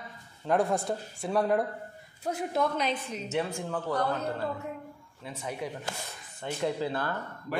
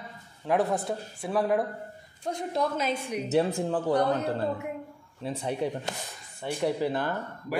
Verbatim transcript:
నడు ఫస్ట్ సినిమాకి నడు ఫస్ట్ టాక్ నైస్లీ జెమ్ సినిమాకి పోదాం అంటున్నాను నేను సైక్ అయిపోయినా సైక్ అయిపోయినా